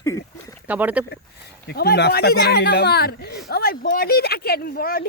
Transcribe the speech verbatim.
তারপরে তো একটু নাস্তা করে নিলাম। ও ভাই বডি দেখেন, বডি